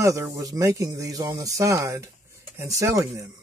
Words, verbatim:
mother was making these on the side and selling them.